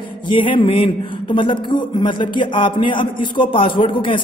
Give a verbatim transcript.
ये है मेन। तो मतलब कि मतलब कि आपने अब इसको पासवर्ड को कैसे